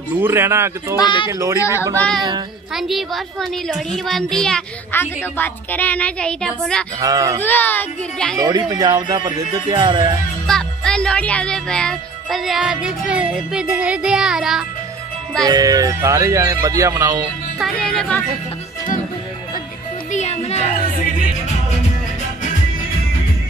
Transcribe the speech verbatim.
दूर रहना अग तो, लेकिन लोहड़ी भी बनानी है। हाँ जी, बहुत सोहनी लोहड़ी बनती है। अग तो बच के रहना चाहिए पूरा। लोहड़ी पंजाब का प्रसिद्ध त्योहार है। लोहड़ी त्योहार सारे जाने वधिया मनाओ। सारे